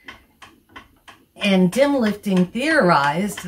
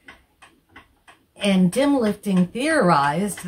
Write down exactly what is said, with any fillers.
And Dim Lifting theorized